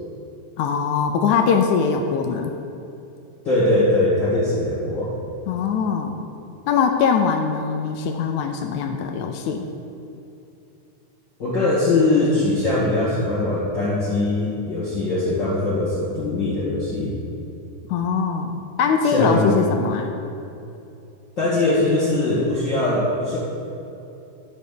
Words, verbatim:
哦，不过他电视也有播吗？对对对，他电视有播。哦，那么电玩呢？你喜欢玩什么样的游戏？我个人是取向比较喜欢玩单机游戏，而且大部分都是独立的游戏。哦，单机游戏是什像么啊？单机游戏就是不需要不需